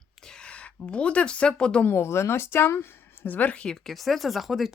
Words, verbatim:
Буде все по домовленостям з верхівки. Все це заходить